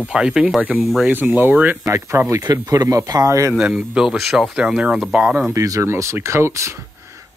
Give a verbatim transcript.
piping. I can raise and lower it. I probably could put them up high and then build a shelf down there on the bottom. These are mostly coats.